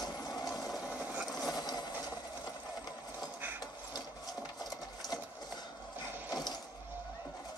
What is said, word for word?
(no speech)